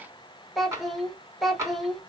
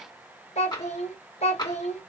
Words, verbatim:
Daddy, Daddy.